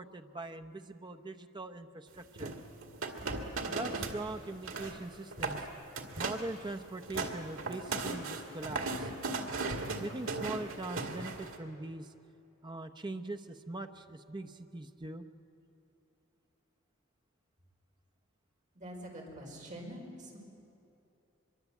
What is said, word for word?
supported by invisible digital infrastructure. Without strong communication systems, modern transportation would basically just collapse. Do you think smaller towns benefit from these uh, changes as much as big cities do? That's a good question.